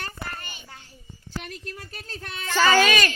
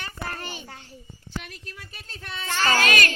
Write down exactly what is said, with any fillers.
સાહીઠ. છ ની કિંમત કેટલી થાય? સાહીઠ.